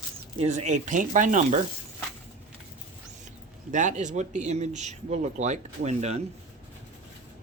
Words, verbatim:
is a paint by number. That is what the image will look like when done.